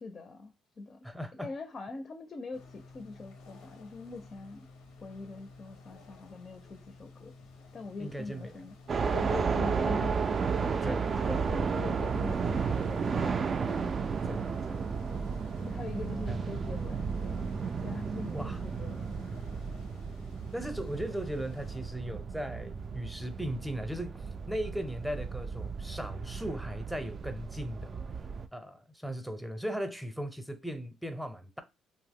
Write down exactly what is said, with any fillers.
是的，是的，感觉好像他们就没有几出几首歌吧，就是目前唯一的一个我想想好像没有出几首歌，但五月天真没。还有一个就是周杰伦，哇！但是我觉得周杰伦他其实有在与时并进啊，就是那一个年代的歌手，少数还在有跟进的。呃，算是周杰伦，所以他的曲风其实变变化蛮大。